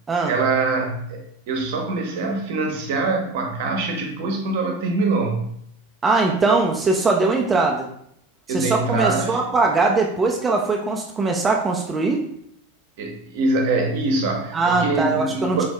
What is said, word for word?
Ah, Ela, eu só comecei a financiar com a Caixa depois quando ela terminou. ah, então você só deu entrada. Eu Você dei só começou a entrada, pagar depois que ela foi cons- começar a construir? e- exa- é, isso, ó, Ah, tá. porque Eu acho que eu não tinha